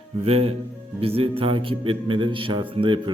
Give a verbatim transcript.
ve bizi takip etmeleri şartında yapıyoruz.